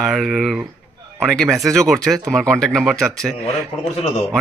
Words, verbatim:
আর অনেকে মেসেজও করছে, তোমার কন্ট্যাক্ট নাম্বার চাচ্ছে, ফোন করছিল তো।